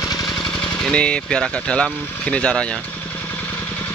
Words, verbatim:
Ini biar agak dalam, gini caranya.